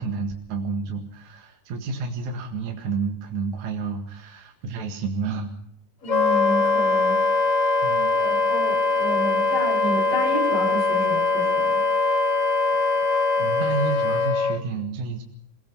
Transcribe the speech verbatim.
挺难找到工作，就计算机这个行业可能可能快要不太行了。嗯，可能。嗯，然后我们大你们大一主要是学什么课程呢？我们大一主要是学点最